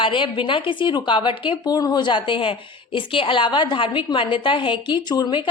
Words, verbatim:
कार्य बिना किसी रुकावट के पूर्ण हो जाते हैं। इसके अलावा धार्मिक मान्यता है कि चूरमे का